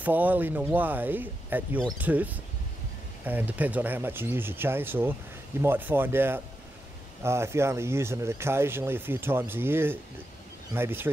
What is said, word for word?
filing away at your tooth, and depends on how much you use your chainsaw, you might find out uh, if you're only using it occasionally, a few times a year, maybe three